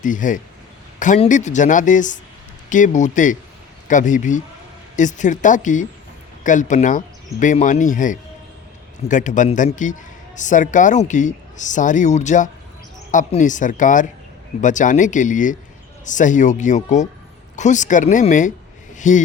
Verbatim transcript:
सकती है। खंडित जनादेश के बूते कभी भी स्थिरता की कल्पना बेमानी है। गठबंधन की सरकारों की सारी ऊर्जा अपनी सरकार बचाने के लिए सहयोगियों को खुश करने में ही